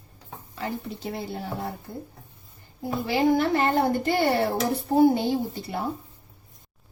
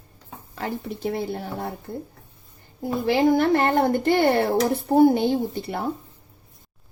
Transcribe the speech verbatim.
அடி பிடிக்கவே இல்லை, நல்லாயிருக்கு. உங்களுக்கு வேணும்னா மேலே வந்துட்டு ஒரு ஸ்பூன் நெய் ஊற்றிக்கலாம்.